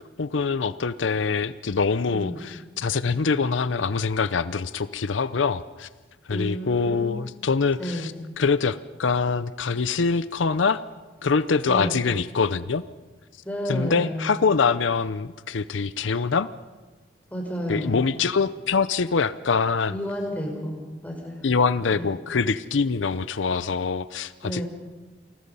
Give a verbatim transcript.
혹은 어떨 때 이제 너무 음, 자세가 힘들거나 하면 아무 생각이 안 들어서 좋기도 하고요. 그리고 음, 저는 네. 그래도 약간 가기 싫거나 그럴 때도 아직은 네. 있거든요. 근데 네. 하고 나면 그 되게 개운함? 그 맞아요. 몸이 쭉 펴지고 약간 이완되고, 맞아요. 이완되고 그 느낌이 너무 좋아서 아직 네.